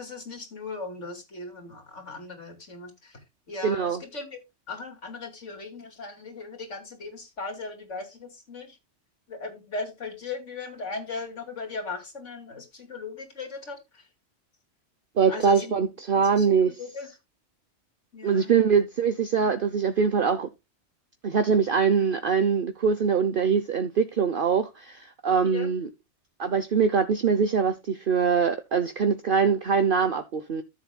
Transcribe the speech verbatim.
dass es nicht nur um das geht, sondern auch andere Themen. Ja, genau. Es gibt ja auch noch andere Theorien wahrscheinlich über die ganze Lebensphase, aber die weiß ich jetzt nicht. Wer fällt dir jemand ein, der noch über die Erwachsenen als Psychologe geredet hat? Weil also gerade spontan nicht. Ja. Also ich bin mir ziemlich sicher, dass ich auf jeden Fall auch, ich hatte nämlich einen, einen Kurs in der Uni, der hieß Entwicklung auch, ähm, ja. aber ich bin mir gerade nicht mehr sicher, was die für, also ich kann jetzt keinen, keinen Namen abrufen.